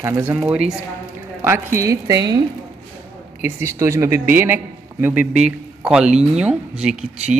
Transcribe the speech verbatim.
Tá, meus amores? Aqui tem esse estojo do meu bebê, né? Meu bebê colinho, Jequiti.